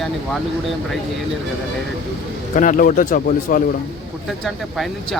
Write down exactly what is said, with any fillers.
కానీ వాళ్ళు కూడా ఏం ట్రై చేయలేరు కదా డైరెక్ట్. కానీ అట్లా కొట్టచ్చా పోలీస్ వాళ్ళు కూడా? కొట్టచ్చు అంటే పైనుంచి